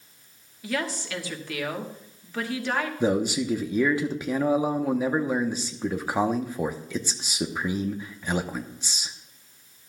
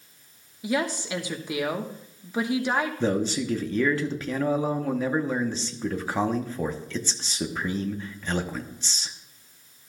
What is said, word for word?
Yes, answered Theo, but he died. Those who give ear to the piano alone will never learn the secret of calling forth its supreme eloquence.